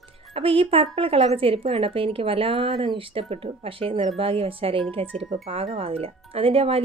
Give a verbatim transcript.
അപ്പോൾ ഈ purple colour ചെരുപ്പ് കണ്ടപ്പോൾ എനിക്ക് വല്ലാതെ അങ്ങ് ഇഷ്ടപ്പെട്ടു. പക്ഷേ നിർഭാഗ്യവശാൽ എനിക്ക് ആ ചെരുപ്പ് പാകമാകില്ല. അതിൻ്റെ വലിയ